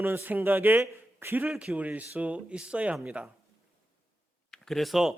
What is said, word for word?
생각에 귀를 기울일 수 있어야 합니다. 그래서